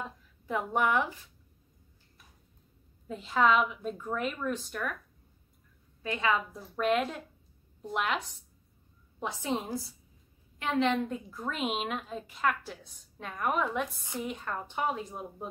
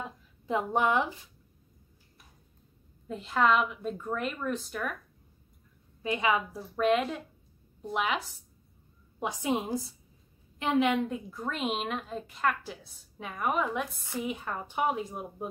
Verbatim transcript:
the love. They have the gray rooster. They have the red bless, blessings, and then the green uh, cactus. Now, let's see how tall these little boogers